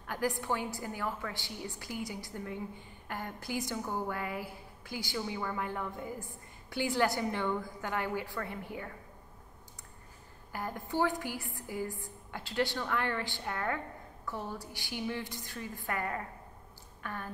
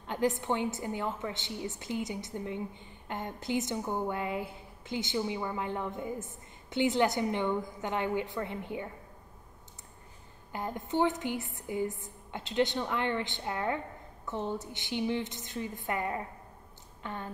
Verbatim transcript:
At this point in the opera, she is pleading to the moon, uh, please don't go away, please show me where my love is, please let him know that I wait for him here. Uh, the fourth piece is a traditional Irish air called She Moved Through the Fair. And